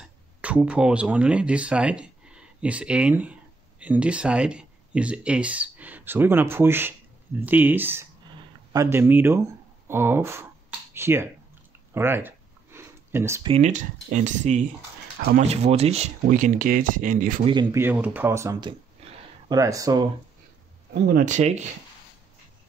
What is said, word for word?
two poles only. This side is N and this side is S. So we're going to push this at the middle of here. All right, and spin it and see how much voltage we can get and if we can be able to power something. All right, so I'm going to take